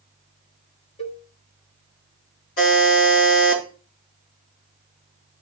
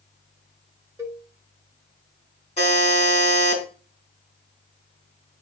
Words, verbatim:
(no speech)